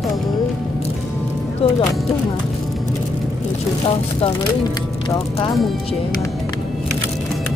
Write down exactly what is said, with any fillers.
strawberry cơ giọt cho mà thì chúng ta strawberry đó cá mù chế mà